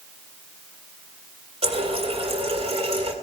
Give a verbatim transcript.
(no speech)